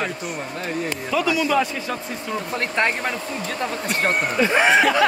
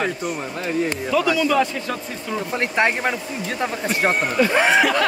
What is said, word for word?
Acertou, mano. Maioria. Todo mundo acha que é J C Turbo. Eu falei Tiger, mas no fundinho tava com J, mano.